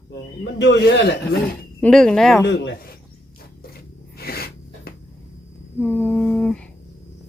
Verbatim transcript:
มันอยู่เยอะแหละมันดึงแล้วดึงเลย